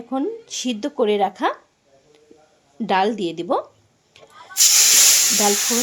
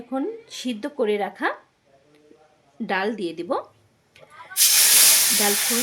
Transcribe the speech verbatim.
এখন সিদ্ধ করে রাখা ডাল দিয়ে দেব। ডাল